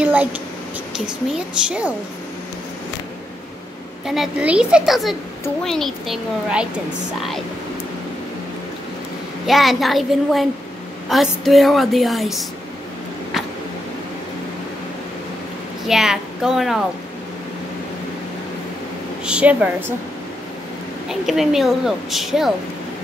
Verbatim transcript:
Like, it gives me a chill. And at least it doesn't do anything right inside. Yeah, and not even when us three are on the ice. Yeah, going all shivers and giving me a little chill.